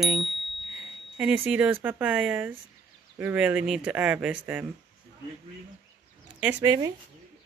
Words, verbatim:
And you see those papayas? We really need to harvest them. Yes, baby?